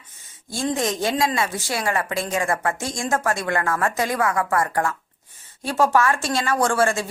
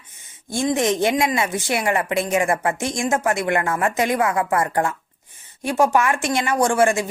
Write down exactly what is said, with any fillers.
இந்த என்னென்ன விஷயங்கள் அப்படிங்கிறத பத்தி இந்த பதிவுல நாம தெளிவாக பார்க்கலாம். இப்போ பார்த்தீங்கன்னா ஒருவரது